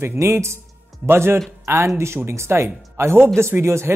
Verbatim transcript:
needs, budget and the shooting style. I hope this video has helped